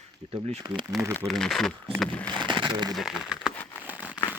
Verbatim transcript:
І табличку може перенесу сюди. Це буде потім.